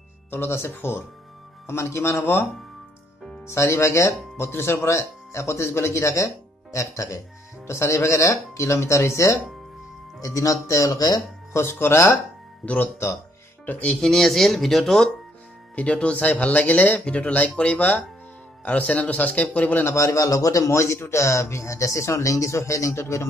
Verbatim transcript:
তলত আছে ফ'ৰ সমান কিমান হ'ব চাৰি ভাগে বত্ৰিশৰ পৰা একত্ৰিশ গ'লে কি থাকে এক থাকে তো চাৰি ভাগে এক কিলোমিটাৰ হৈছে এদিনত তেওঁলোকে খোজ কৰা দূৰত্ব তো এইখিনি আছিল ভিডিঅ'টোত ভিডিঅ'টো চাই ভাল লাগিলে ভিডিঅ'টো লাইক কৰিবা আৰু চেনেলটো সাবস্ক্ৰাইব কৰিবলৈ নাপাহৰিবা লগতে মই যেটো ডেসক্ৰিপচনত লিংক দিছো সেই লিংকটোত গৈ